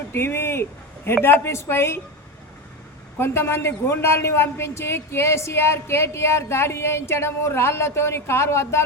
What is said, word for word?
TV head office పై కొంతమంది గూండాల్ని పంపించి కేసీఆర్ కేటీఆర్ దాడి చేయించడము, రాళ్లతోని కారు అద్దాలు